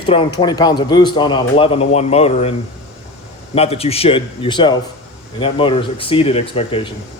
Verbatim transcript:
thrown twenty pounds of boost on an eleven to one motor, and not that you should yourself, and that motor has exceeded expectation.